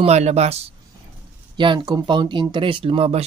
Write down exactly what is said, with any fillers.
lumalabas. Yan, compound interest, lumabas